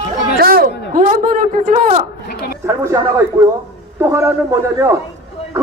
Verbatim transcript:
자, 그거 한번 해주시죠. 잘못이 하나가 있고요. 또 하나는 뭐냐면